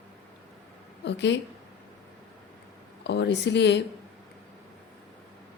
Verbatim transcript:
Okay. और इसलिए